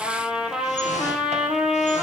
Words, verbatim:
(no speech)